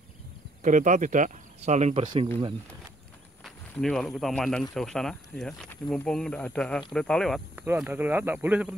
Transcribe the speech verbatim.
kereta tidak saling bersinggungan. Ini kalau kita mandang jauh sana, ya, ini mumpung tidak ada kereta lewat, kalau ada kereta tak boleh seperti